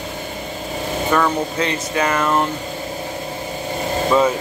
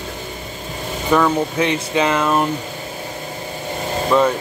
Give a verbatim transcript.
thermal paste down, but